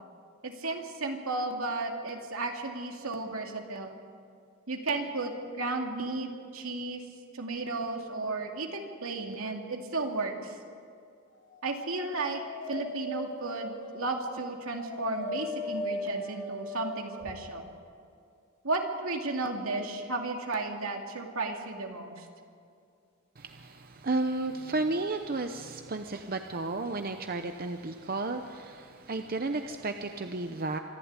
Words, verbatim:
It seems simple, but it's actually so versatile. You can put ground beef, cheese, tomatoes, or eat it plain, and it still works. I feel like Filipino food loves to transform basic ingredients into something special. What regional dish have you tried that surprised you the most? Um, for me, it was pancit bato when I tried it in Bicol. I didn't expect it to be that